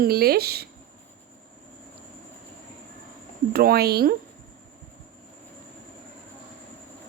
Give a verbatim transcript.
English, drawing,